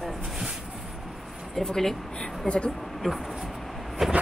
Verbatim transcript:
Ada fokus dia. Dan satu, dua.